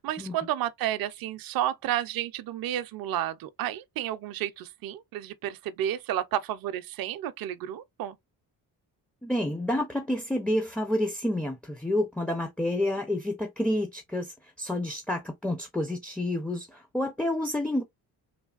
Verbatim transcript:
Mas quando Uhum. a matéria, assim, só traz gente do mesmo lado, aí tem algum jeito simples de perceber se ela está favorecendo aquele grupo? Bem, dá para perceber favorecimento, viu? Quando a matéria evita críticas, só destaca pontos positivos ou até usa linguagem